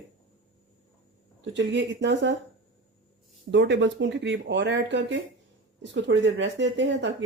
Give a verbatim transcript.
तो चलिए इतना सा दो टेबलस्पून के करीब और ऐड करके इसको थोड़ी देर रेस्ट देते हैं ताकि